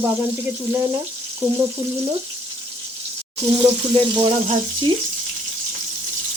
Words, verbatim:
বাগান থেকে তুলে আনা কুমড়ো ফুলগুলো, কুমড়ো ফুলের বড়া ভাজছি।